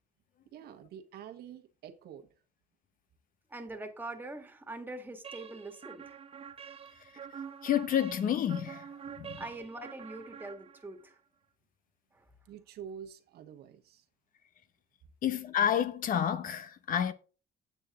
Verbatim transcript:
Yeah, the alley echoed. And the recorder under his table listened. You tricked me. I invited you to tell the truth. You chose otherwise. If I talk, I